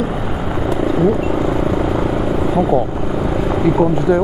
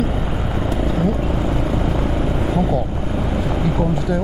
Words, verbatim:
お、なんかいい感じだよ。